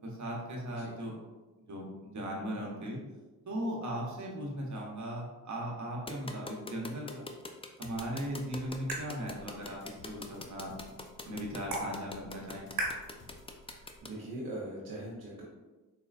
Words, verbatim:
और साथ के साथ जी। जो जो जानवर हैं उनके भी। तो आपसे पूछना चाहूँगा आ आपके मुताबिक जंगल का हमारे जीवन में क्या महत्व है? अगर आप इस पे कुछ अपना अपने विचार साझा करना चाहें। देखिए अ, चाहे हम जंगल